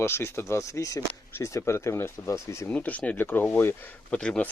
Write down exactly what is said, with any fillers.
шість сто двадцять вісім, шість оперативної, сто двадцять вісім внутрішньої. Для кругової потрібно